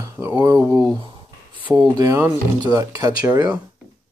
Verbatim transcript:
the oil will fall down into that catch area.